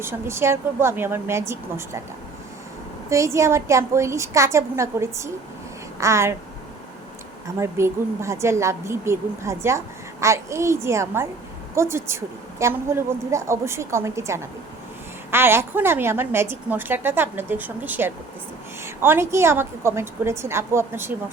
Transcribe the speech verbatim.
সঙ্গে শেয়ার করব আমি আমার ম্যাজিক মশলাটা। তো এই যে আমার ট্যাম্পো ইলিশ কাঁচা ভুনা করেছি, আর আমার বেগুন ভাজা, লাভলি বেগুন ভাজা, আর এই যে আমার কচুর ছুরি। কেমন হলো বন্ধুরা অবশ্যই কমেন্টে জানাবে। আর এখন আমি আমার ম্যাজিক মশলাটাতে আপনাদের সঙ্গে শেয়ার করতেছি। অনেকেই আমাকে কমেন্ট করেছেন, আপু আপনার সেই